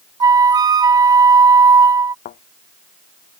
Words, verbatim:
(no speech)